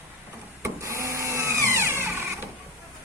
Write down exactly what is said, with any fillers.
(no speech)